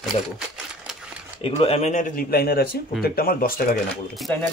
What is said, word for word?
দেখো এগুলো M N এর লিপ লাইনার আছে, প্রত্যেকটা আমার দশ টাকা কেনা পড়বে। Lip liner